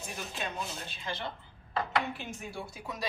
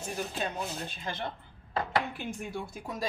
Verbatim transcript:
نزيدو الكمون ولا شي حاجه، ممكن نزيدوه تيكون